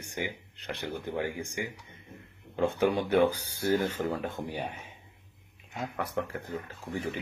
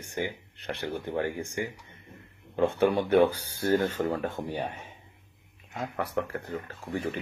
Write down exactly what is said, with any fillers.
শ্বাসের গতি বাড়ি গেছে, রক্তের মধ্যে অক্সিজেনের পরিমাণটা কমিয়ে আয়। হ্যাঁ, পাঁচ পাক ক্ষেত্রে রোগটা খুবই জটিল।